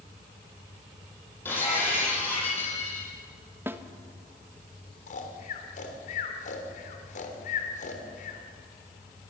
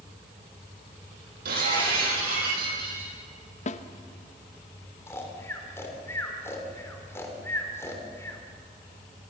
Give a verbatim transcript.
(no speech)